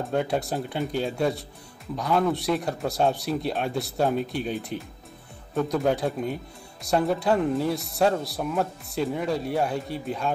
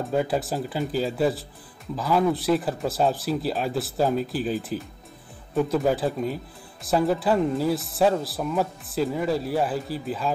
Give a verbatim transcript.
बैठक संगठन के अध्यक्ष भानु शेखर प्रसाद सिंह की अध्यक्षता में की गई थी। उक्त बैठक में संगठन ने सर्वसम्मति से निर्णय लिया है कि बिहार